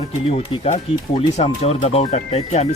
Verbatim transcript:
केली होती का की पोलीस आमच्यावर दबाव टाकतायत की आम्ही